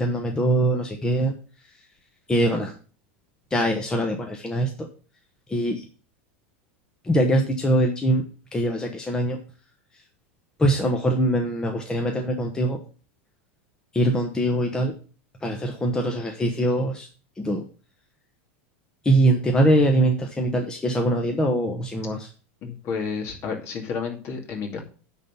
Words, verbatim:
dándome todo, no sé qué. Y digo, nada, ya es hora de poner fin a esto. Y ya que has dicho lo del gym, que llevas ya casi un año, pues a lo mejor me, me gustaría meterme contigo, ir contigo y tal, para hacer juntos los ejercicios y todo. Y en tema de alimentación y tal, ¿sigues alguna dieta o sin más? Pues, a ver, sinceramente, en mi caso,